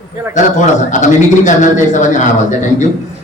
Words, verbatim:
त्याला थोडासा आता मिमिक्री करणार त्या हिशोबाने हा आवाज द्या. थँक्यू.